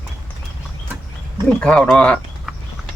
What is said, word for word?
นึ่งข้าวเนาะ